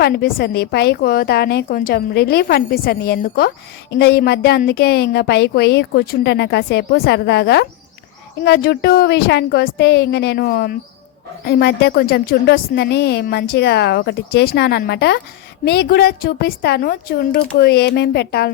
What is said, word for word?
అనిపిస్తుంది, పైకి పోతానే కొంచెం రిలీఫ్ అనిపిస్తుంది ఎందుకో. ఇంకా ఈ మధ్య అందుకే ఇంకా పైకి పోయి కూర్చుంటాను కాసేపు సరదాగా. ఇంకా జుట్టు విషయానికి వస్తే ఇంకా నేను ఈ మధ్య కొంచెం చుండ్రు వస్తుందని మంచిగా ఒకటి చేసినాను అనమాట. మీకు కూడా చూపిస్తాను చుండ్రుకు ఏమేమి పెట్టాలి